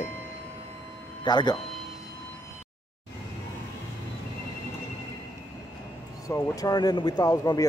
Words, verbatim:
Gotta go. So we turned in, we thought it was going to be a